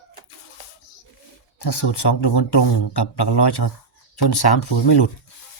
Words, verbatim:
ถ้าสูตรสองตัวบนตรงกับหลักร้อยชนสามศูนย์ไม่หลุด